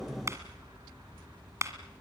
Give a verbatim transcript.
(no speech)